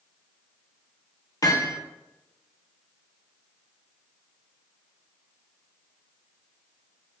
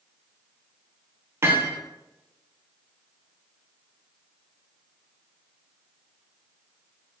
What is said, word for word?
(no speech)